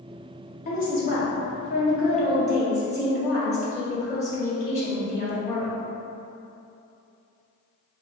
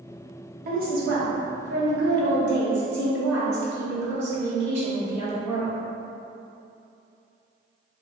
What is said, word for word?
And this is well, for in the good old days it seemed wise to keep in close communication with the other world.